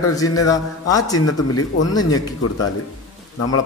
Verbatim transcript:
ഒരു ചിഹ്നം ആ ചിഹ്നത്തുമ്പിൽ ഒന്ന് ഞെക്കി കൊടുത്താൽ നമ്മളെ